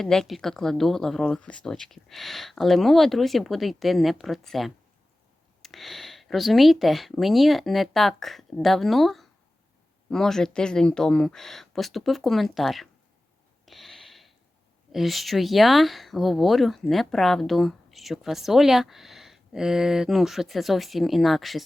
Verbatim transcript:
декілька кладу лаврових листочків. Але мова, друзі, буде йти не про це. Розумієте, мені не так давно, може тиждень тому, поступив коментар, що я говорю неправду, що квасоля, ну, що це зовсім інакше